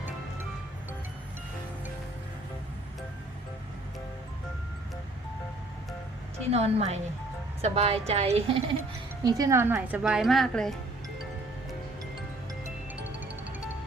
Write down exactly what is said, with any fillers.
ที่นอนใหม่สบายใจ มีที่นอนใหม่สบายมากเลย